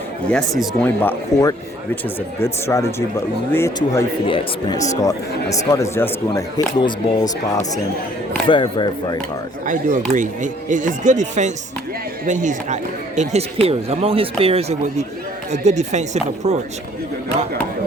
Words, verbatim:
Yes, he's going back court, which is a good strategy, but way too high for the experienced Scott. And Scott is just going to hit those balls past him very, very, very hard. I do agree. It's good defense when he's at, in his peers. Among his peers, it would be a good defensive approach.